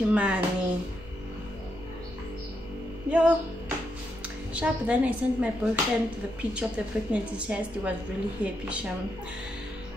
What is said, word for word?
Money. Yo, sharp. Then I sent my boyfriend the picture of the pregnancy test. He was really happy, Sham.